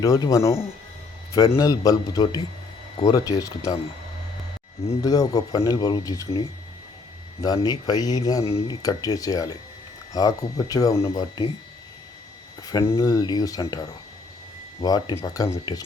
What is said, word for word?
ఈరోజు మనం ఫెర్నల్ బల్బ్ తోటి కూర చేసుకుంటాము. ముందుగా ఒక ఫెర్నల్ బల్బ్ తీసుకుని దాన్ని పైన కట్ చేసేయాలి. ఆకుపచ్చగా ఉన్న వాటిని ఫెర్నల్ లీవ్స్ అంటారు. వాటిని పక్కన పెట్టేసుకుని